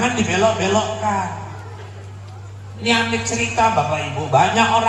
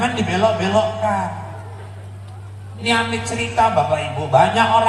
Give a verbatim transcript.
Kan dibelok-belokkan. Ini ambil cerita Bapak Ibu, banyak orang